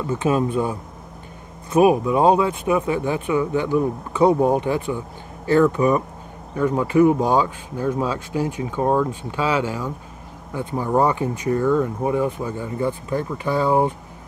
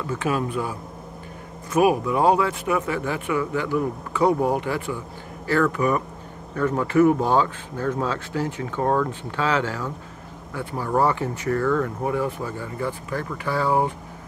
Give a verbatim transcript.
becomes uh, full. But all that stuff, that that's a that little cobalt, that's a air pump. There's my toolbox, and there's my extension cord and some tie downs. That's my rocking chair, and what else have I got? I got some paper towels,